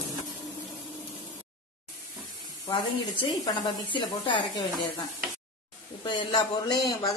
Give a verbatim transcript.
வதங்கிடுச்சு. இப்ப நம்ம மிக்சியில போட்டு அரைக்க வேண்டியதுதான். இப்ப எல்லா பொருளையும்